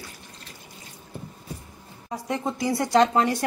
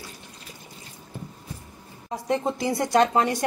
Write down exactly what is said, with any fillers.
पास्ते को तीन से चार पानी से